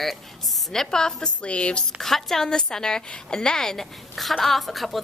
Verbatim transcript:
snip off the sleeves, cut down the center, and then cut off a couple of